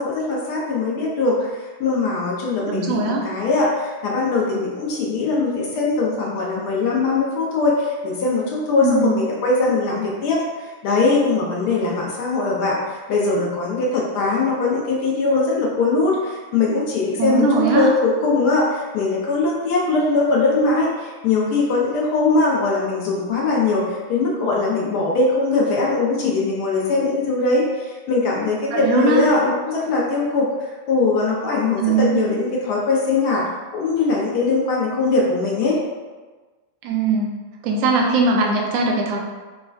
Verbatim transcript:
Cũng rất là sát thì mới biết được. Nhưng mà nói chung là Đúng bị bị rồi một á. cái á, là ban đầu thì mình cũng chỉ nghĩ là mình sẽ xem tầm khoảng, gọi là, mười lăm ba mươi phút thôi, mình xem một chút thôi, xong rồi Ừm. mình lại quay ra mình làm việc tiếp. Đấy, nhưng mà vấn đề là mạng xã hội mà bạn, bây giờ nó có những cái thuật toán, nó có những cái video nó rất là cuốn hút, mình cũng chỉ định xem Đúng một chút rồi thôi, á. cuối cùng á, mình lại cứ lướt tiếp, lướt, lướt và lướt mãi. Nhiều khi có những cái hôm á, gọi là, mình dùng quá là nhiều, đến mức, gọi là, mình bỏ bê công việc về ăn uống chỉ để mình ngồi để xem những cái thứ đấy. Mình cảm thấy cái Vậy việc luôn đấy á. á, nó cũng rất là tiêu cực, ừ, và nó cũng ảnh hưởng rất là nhiều Ừm. đến những cái thói quen sinh hoạt, cũng như là những cái liên quan đến công việc của mình ấy. Ừm, tính ra là khi mà bạn nhận ra được cái thói